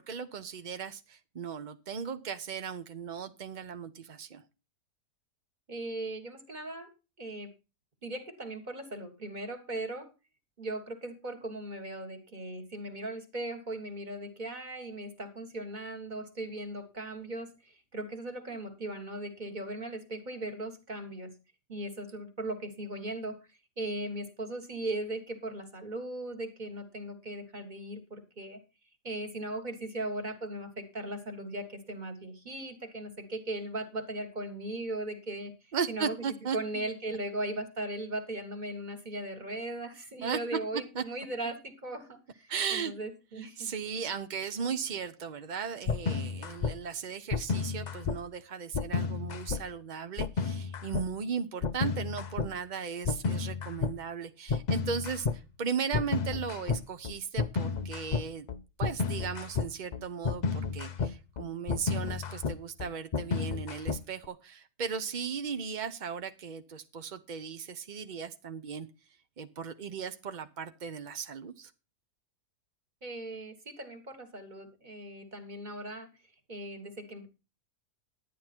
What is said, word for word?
qué lo consideras, no, lo tengo que hacer aunque no tenga la motivación? Eh, yo más que nada, eh, diría que también por la salud primero, pero yo creo que es por cómo me veo, de que si me miro al espejo y me miro de que, ay, me está funcionando, estoy viendo cambios, creo que eso es lo que me motiva, ¿no? De que yo verme al espejo y ver los cambios, y eso es lo- por lo que sigo yendo. Eh, mi esposo sí es de que por la salud, de que no tengo que dejar de ir porque eh, si no hago ejercicio ahora, pues me va a afectar la salud ya que esté más viejita, que no sé qué, que él va a batallar conmigo, de que si no hago ejercicio con él, que luego ahí va a estar él batallándome en una silla de ruedas, y yo de: "Uy, muy drástico". Entonces, sí. Sí, aunque es muy cierto, ¿verdad? Eh, el el hacer ejercicio, pues, no deja de ser algo muy saludable y muy importante, no por nada es es recomendable. Entonces, primeramente lo escogiste porque, pues, digamos, en cierto modo, porque, como mencionas, pues, te gusta verte bien en el espejo, pero sí dirías, ahora que tu esposo te dice, sí dirías también, eh, por irías por la parte de la salud. Eh, sí, también por la salud, eh, también ahora, eh, desde que